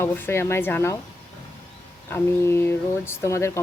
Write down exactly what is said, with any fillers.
অবশ্যই আমায় জানাও। আমি রোজ তোমাদের